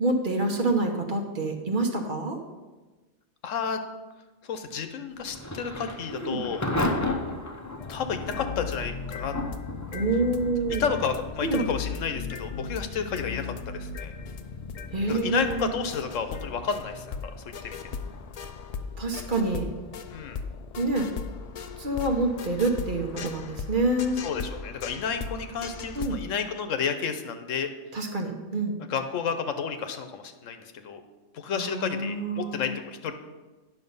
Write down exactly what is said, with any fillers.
持っていらっしゃらない方っていましたか？ああ、そうすね、自分が知ってる限りだと、多分いなかったんじゃないかな。おお。いたのかま、いたのかもしんないですけど、僕が知ってる限りはいなかったですね。なんかいない子がどうしてたのかはほんとに分かんないっす、だから、そう言ってみて。確かに。うん。ね、普通は持ってるっていうことなんですね。そうでしょうね。だからいない子に関して言うと、そのいない子の方がレアケースなんで、確かに。うん。ま、学校側が、ま、どうにかしたのかもしんないんですけど、僕が知る限り持ってないって子ひとり